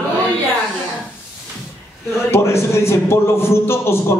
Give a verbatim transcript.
Por eso que dice, por los frutos os conocéis.